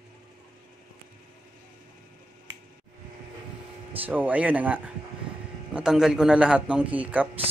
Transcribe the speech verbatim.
So ayun na nga, natanggal ko na lahat ng keycaps.